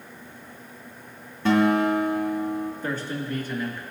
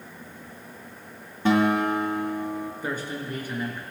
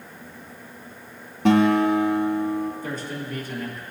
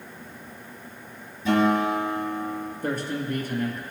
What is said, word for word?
Thurston beats an